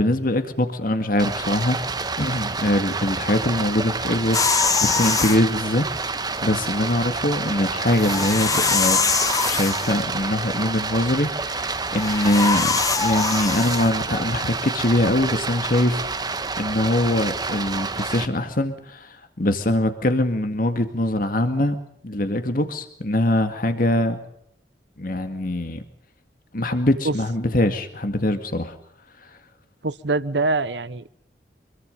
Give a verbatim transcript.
بالنسبة لإكس بوكس أنا مش عارف بصراحة ال- الحاجات الموجودة في إكس بوكس بتكون انتجريتد ازاي، بس اللي أنا أعرفه إن الحاجة اللي هي تبقى شايفها منها من وجهة نظري إن يعني أنا ما متع- محتكتش بيها أوي، بس أنا شايف إن هو البلاي ستيشن أحسن. بس أنا بتكلم من وجهة نظر عامة للإكس بوكس إنها حاجة يعني ما حبيتش ما بص حبيتهاش ما حبيتهاش بصراحة. بص ده ده يعني